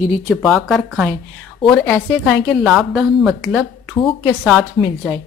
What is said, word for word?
गिरी छुपा कर खाएं और ऐसे खाएं कि लाभ दहन मतलब थूक के साथ मिल जाए।